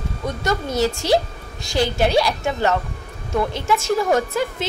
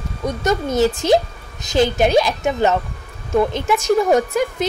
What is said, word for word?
উদ্যোগ নিয়েছি সেইটারই একটা ব্লগ। তো এটা ছিল হচ্ছে